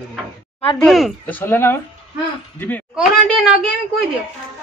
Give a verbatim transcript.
मार दे सल्ला ना हां जिबे कोन आंटी नगे में कोई दियो।